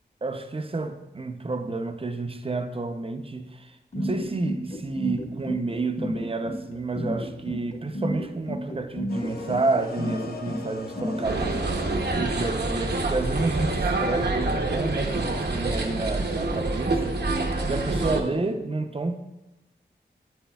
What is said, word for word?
Acho que esse é um problema que a gente tem atualmente. Não sei se, se com e-mail também era assim, mas eu acho que, principalmente com um aplicativo de mensagem, essas mensagens trocadas no dia a dia, porque às vezes a gente escreve com um métodozinho ali na, na cabeça, e a pessoa lê num tom